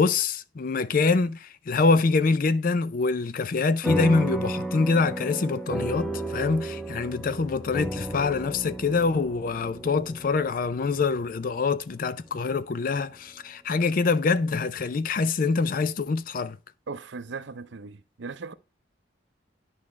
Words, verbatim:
بص، مكان الهوا فيه جميل جدا، والكافيهات فيه دايما بيبقوا حاطين كده على الكراسي بطانيات، فاهم؟ يعني بتاخد بطانية تلفها على نفسك كده و- وتقعد تتفرج على المنظر والإضاءات بتاعت القاهرة كلها. حاجة كده بجد هتخليك حاسس ان انت مش عايز تقوم تتحرك. اوف، ازاي فاتتني دي؟ يا ريتني كنت